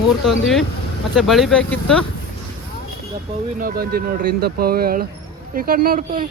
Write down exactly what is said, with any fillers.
ಮೂರು ತಂದಿವಿ ಮತ್ತೆ ಬಳಿ ಬೇಕಿತ್ತು. ಈಗ ಪವಿ ನಾವು ಬಂದಿ ನೋಡ್ರಿ, ಇಂದ ಪವಿ ಆಳು ಈ ಕಡೆ ನೋಡ್ಕೊ.